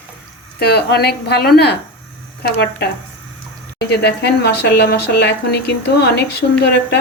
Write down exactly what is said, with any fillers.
তো অনেক ভালো না খাবারটা। এই যে দেখেন মাশাআল্লাহ মাশাআল্লাহ এখনই কিন্তু অনেক সুন্দর একটা